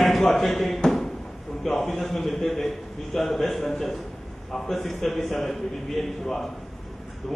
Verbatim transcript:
जो अच्छे थे उनके ऑफिसर्स में मिलते थे, which are the best lunches after six thirty-seven we will be in Shiva.